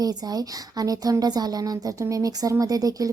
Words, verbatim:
घ्यायचं आहे आणि थंड झाल्यानंतर तुम्ही मिक्सरमध्ये देखील